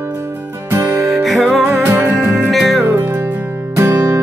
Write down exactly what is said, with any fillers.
Oh,